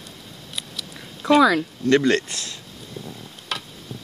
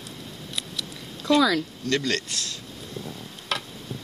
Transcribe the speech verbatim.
Corn. Niblets.